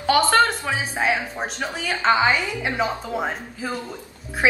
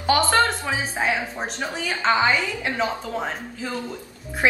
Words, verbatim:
Also, just wanted to say, unfortunately, I am not the one who